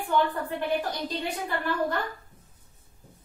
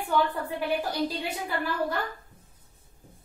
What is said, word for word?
solve सबसे पहले तो इंटीग्रेशन करना होगा,